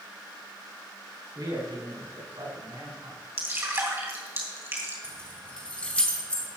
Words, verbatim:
We are doing it like now.